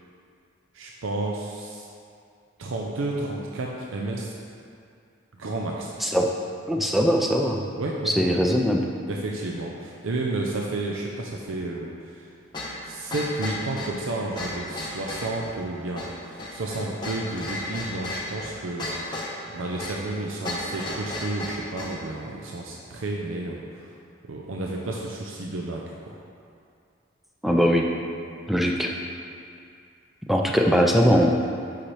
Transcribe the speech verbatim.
Je pense trente-deux, trente-quatre ms, grand max. Ça, ah, ça va, ça va. Oui, oui, C'est raisonnable. effectivement. Et même, euh, ça fait, je sais pas, ça fait euh, sept ou huit ans comme ça, hein, j'avais soixante ou bien soixante-deux de débit, donc je pense que ben, les serveurs ils sont assez costauds, je sais pas, ou bien ils sont assez prêts, mais euh, on n'avait pas ce souci de lag, quoi. Ah bah oui, logique. En tout cas, bah ça va.